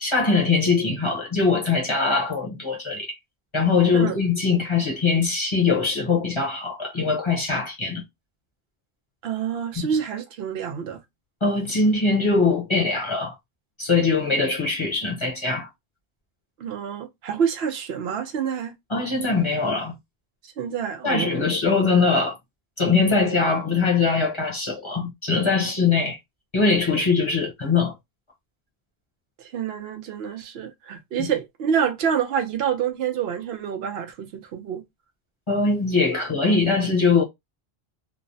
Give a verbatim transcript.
夏天的天气挺好的，就我在加拿大多伦多这里，然后就嗯最近开始天气有时候比较好了，因为快夏天了。啊，是不是还是挺凉的？呃，今天就变凉了，所以就没得出去，只能在家。嗯，还会下雪吗？现在啊，现在没有了。现在下雪的哦，时候真的整天在家，不太知道要干什么，只能在室内，因为你出去就是很冷。天呐，那真的是，而且那样这样的话，一到冬天就完全没有办法出去徒步。呃，也可以，但是就